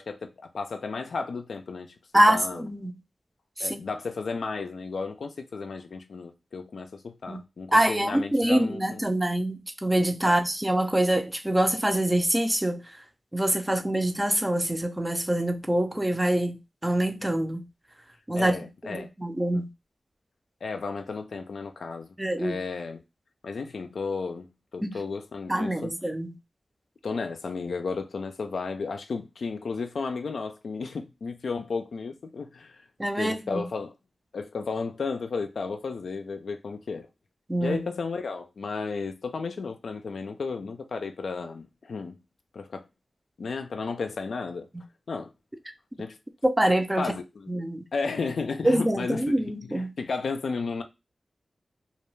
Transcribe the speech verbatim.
que até, passa até mais rápido o tempo, né? Tipo, você ah, tá, sim. É, sim. Dá pra você fazer mais, né? Igual eu não consigo fazer mais de vinte minutos, porque eu começo a surtar. Não consigo, ah, e é um treino, né, também. Tipo, meditar, que é uma coisa... Tipo, igual você faz exercício, você faz com meditação, assim. Você começa fazendo pouco e vai aumentando. Mas é, é. É, vai aumentando o tempo, né, no caso. É. É, mas enfim, tô, tô, tô gostando tá disso. Nessa. Tô nessa, amiga. Agora eu tô nessa vibe. Acho que, que inclusive, foi um amigo nosso que me, me enfiou um pouco nisso. É mesmo? Ele ficava falando, eu ficava falando tanto, eu falei, tá, vou fazer, ver, ver como que é. Hum. E aí tá sendo legal. Mas totalmente novo pra mim também. Nunca, nunca parei pra, pra ficar, né, pra não pensar em nada. Não. A gente eu parei pra faz, é. Mas assim, ficar pensando no,